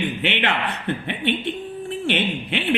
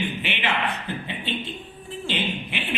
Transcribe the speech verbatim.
Hey, no.